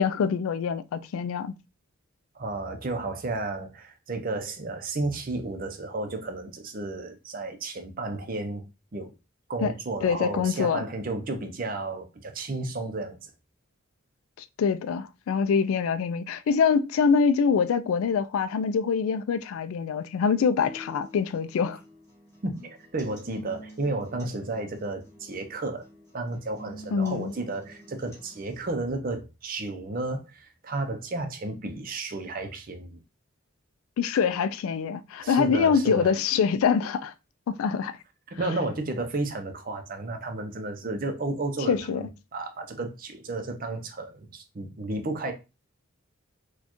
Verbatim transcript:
边喝啤酒一边聊天这样子。呃，就好像这个呃星期五的时候，就可能只是在前半天有工作，对，然后下半天就就比较比较轻松这样子。对的，然后就一边聊天一边，就像相当于就是我在国内的话，他们就会一边喝茶一边聊天，他们就把茶变成酒。对，我记得，因为我当时在这个捷克当交换生，然后我记得这个捷克的这个酒呢，它的价钱比水还便宜，比水还便宜，那还利用酒的水在哪哪来？那那我就觉得非常的夸张，那他们真的是，就欧欧洲人他们把把这个酒真的是当成离不开